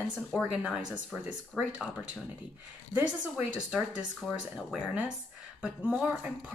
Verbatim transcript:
and organize us for this great opportunity. This is a way to start discourse and awareness, but more importantly,